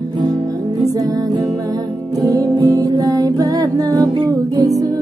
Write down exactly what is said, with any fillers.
अनि जानमा तिमीलाई बाँध्न पुगेछु।